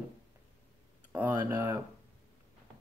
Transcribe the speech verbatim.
on uh,